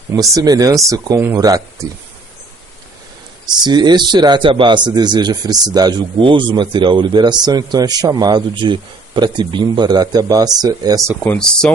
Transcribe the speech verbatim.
uma semelhança com rati. Se este rati abhasa deseja a felicidade, o gozo material ou liberação, então é chamado de pratibimba rati abhasa essa condição